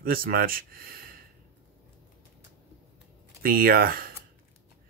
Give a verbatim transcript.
this much. The uh,